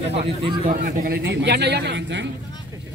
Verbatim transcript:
dari tim koordinator kali ini. Yana Yana.